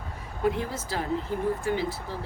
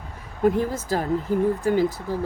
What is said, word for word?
When he was done, he moved them into the